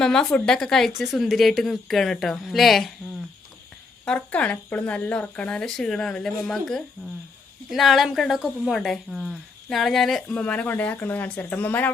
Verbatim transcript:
അമ്മ ഫുഡൊക്കെ കഴിച്ച് സുന്ദരിയായിട്ട് നിൽക്കുകയാണ് കേട്ടോ അല്ലേ? ഉറക്കാണ്, എപ്പോഴും നല്ല ഉറക്കാണ്, നല്ല ക്ഷീണമാണ് അല്ലേ അമ്മമ്മക്ക്? നാളെ നമുക്ക് ഉണ്ടാക്കി ഒപ്പം പോണ്ടേ? നാളെ ഞാൻ അമ്മമാനെ കൊണ്ടുപോയി ആക്കണത് കാണിച്ചു തരട്ടെ. അമ്മമാനെ